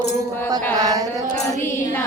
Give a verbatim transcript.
ઉપકાર કરી